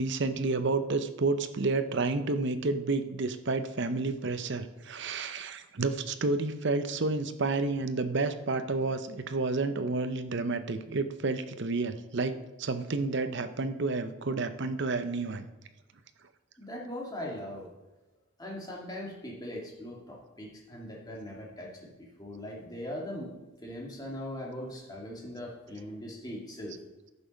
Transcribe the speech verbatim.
recently about a sports player trying to make it big despite family pressure. The story felt so inspiring, and the best part was it wasn't overly dramatic. It felt real, like something that happened to ev- could happen to anyone. That was I love. And sometimes people explore topics and that were never touched before. Like they are the m- films are now about struggles in the film industry itself.